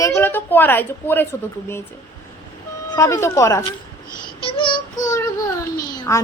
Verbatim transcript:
এগুলো তো করাই যে করেছো তো তুমি, এই যে সবই তো করা। এগুলো করব আমি।